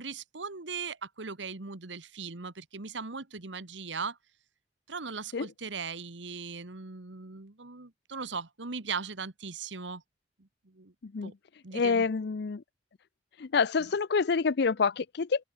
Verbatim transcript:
risponde a quello che è il mood del film, perché mi sa molto di magia, però non Sì. l'ascolterei, non non non lo so, non mi piace tantissimo. Mhmm, Mh-mh. boh, direi Ehm, no, so sono curiosa di capire un po' che che tip